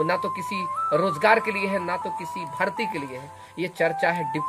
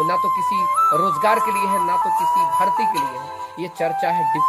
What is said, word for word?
ना तो किसी रोजगार के लिए है, ना तो किसी भर्ती के लिए है। ये चर्चा है